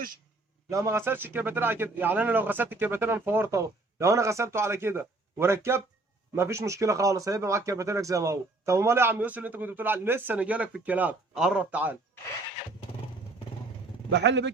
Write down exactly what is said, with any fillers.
لو ما غسلتش الكرباتير على كده، يعني انا لو غسلت الكرباتير انا فورت اهو، لو انا غسلته على كده وركبت مفيش مشكله خالص، هيبقى معاك كرباتيرك زي ما هو. طب امال ايه يا عم يوسف اللي انت كنت بتقول عليه؟ لسه انا جايلك في الكلام، قرب تعال. بحل بك